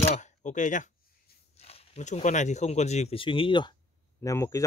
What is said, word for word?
Rồi, ok nhá. Nói chung con này thì không còn gì phải suy nghĩ rồi. Là một cái dòng